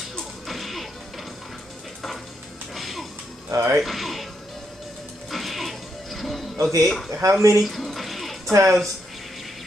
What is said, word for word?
Alright. Okay, how many times